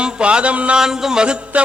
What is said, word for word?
பாதம் நான்கும் வகுத்த